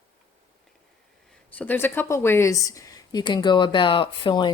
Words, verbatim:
So there's a couple ways you can go about filling